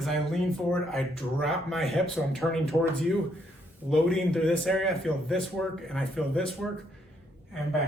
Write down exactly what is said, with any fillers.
As I lean forward, I drop my hip, so I'm turning towards you, loading through this area. I feel this work, and I feel this work, and back.